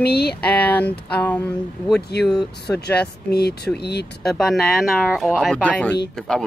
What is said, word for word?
me, and um, would you suggest me to eat a banana, or I, I buy me? If I